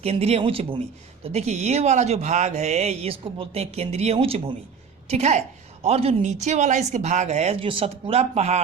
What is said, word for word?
केंद्रीय उच्च भूमि। तो देखिए ये वाला जो भाग है इसको बोलते हैं केंद्रीय उच्च भूमि, ठीक है। और जो नीचे वाला इसके भाग है, जो सतपुड़ा पहाड़